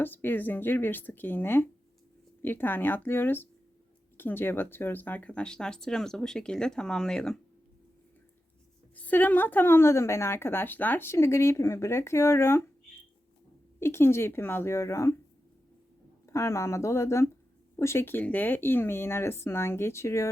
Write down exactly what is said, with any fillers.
Bir zincir, bir sık iğne, bir tane atlıyoruz, ikinciye batıyoruz arkadaşlar. Sıramızı bu şekilde tamamlayalım. Sıramı tamamladım ben arkadaşlar. Şimdi gri ipimi bırakıyorum. İkinci ipimi alıyorum. Parmağıma doladım. Bu şekilde ilmeğin arasından geçiriyorum.